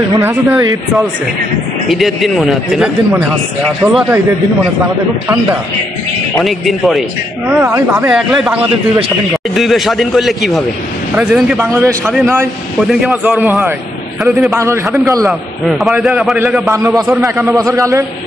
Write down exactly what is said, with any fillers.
মনে হচ্ছে না ঈদ চলছে, ঈদের দিন মনে হচ্ছে না, ঈদের দিন মনে হচ্ছে, আসলে ঈদের দিন মনে হচ্ছে। আমাদের খুব ঠান্ডা অনেক দিন পরে। আমি আমি একলাই বাংলাদেশ দুই বার স্বাধীন করি। দুই বার স্বাধীন করলে কিভাবে? আরে যেদিনকে বাংলাদেশ স্বাধীন হয় ওই দিনকে আমার জন্ম হয়, তাহলে দিনে বাংলাদেশ স্বাধীন করলাম। আবার আবার এলাকা বান্ন বছর না একান্ন বছর গেলে